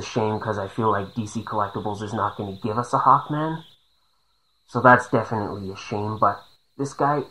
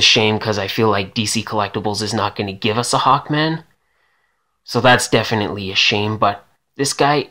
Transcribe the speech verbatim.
shame because I feel like D C Collectibles is not going to give us a Hawkman. So that's definitely a shame, but this guy